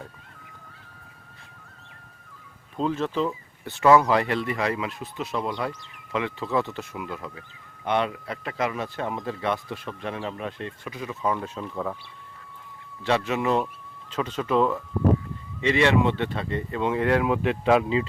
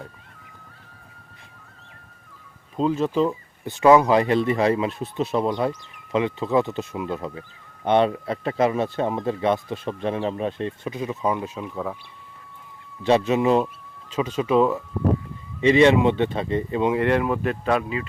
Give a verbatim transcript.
ফুল যত স্ট্রং হয়, হেলদি হয়, মানে সুস্থ সবল হয়, ফলের থোকাও তত সুন্দর হবে। আর একটা কারণ আছে, আমাদের গাছ তো সব জানেন আমরা সেই ছোট ছোট ফাউন্ডেশন করা, যার জন্য ছোট ছোট এরিয়ার মধ্যে থাকে এবং এরিয়ার মধ্যে তার নিউট্রিয়েন্ট